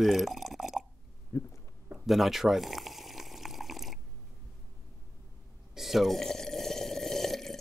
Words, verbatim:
it. Then I tried. So